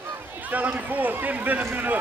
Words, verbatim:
Ik stel hem voor, Tim Willemmuller.